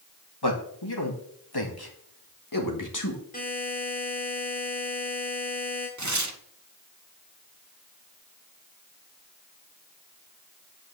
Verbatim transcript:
But you don't think it would be too...